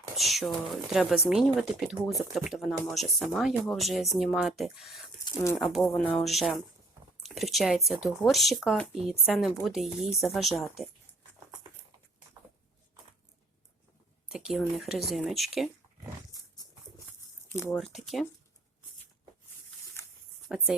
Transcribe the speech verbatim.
що треба змінювати підгузок, тобто вона може сама його вже знімати, або вона вже привчається до горщика, і це не буде їй заважати. Такі у них резиночки, бортики. Оцей